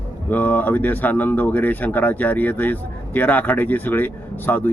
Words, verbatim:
अविद्या सानंद वगैरे शंकराचार्य तेरा आखाड्याचे सगळे साधू